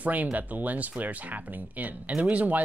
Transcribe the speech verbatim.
frame that the lens flare is happening in. And the reason why